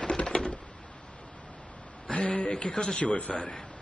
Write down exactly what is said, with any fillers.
E che cosa ci vuoi fare?